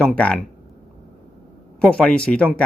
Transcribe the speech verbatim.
ต้องการพวกฟาริสีต้องการ